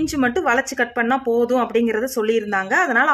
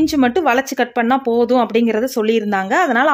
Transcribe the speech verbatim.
Inch மட்டும் வளைச்சு cut பண்ணா போதும் அப்படிங்கறத சொல்லியிருந்தாங்க. அதனால